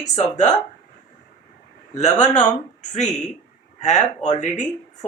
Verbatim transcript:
Of the laburnum tree have already fallen.